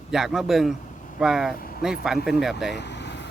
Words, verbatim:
อยากมาเบิ่งว่าในฝันเป็นแบบใด